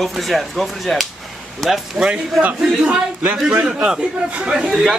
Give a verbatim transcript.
Go for the jabs. Go for the jabs. Left, right, up. Left, right, up.